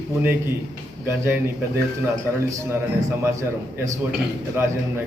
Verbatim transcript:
పూణేకి గంజాయిని పెద్ద ఎత్తున తరలిస్తున్నారనే సమాచారం ఎస్ఓటి రాజేంద్ర